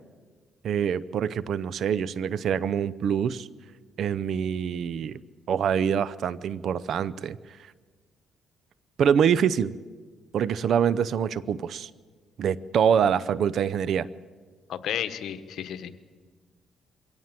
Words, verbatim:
Eh, porque pues no sé, yo siento que sería como un plus en mi hoja de vida bastante importante. Pero es muy difícil, porque solamente son ocho cupos de toda la Facultad de Ingeniería. Ok, sí, sí, sí, sí.